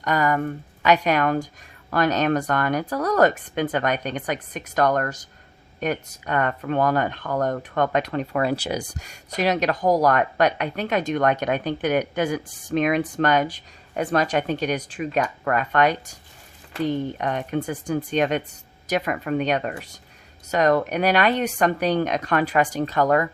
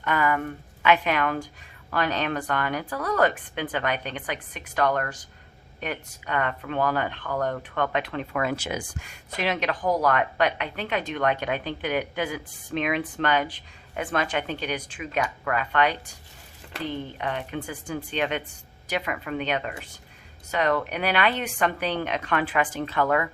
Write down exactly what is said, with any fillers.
um, I found on Amazon. It's a little expensive, I think. It's like six dollars. It's uh, from Walnut Hollow, twelve by twenty-four inches. So you don't get a whole lot, but I think I do like it. I think that it doesn't smear and smudge as much. I think it is true graphite. The uh, consistency of it's different from the others. So, and then I use something, a contrasting color.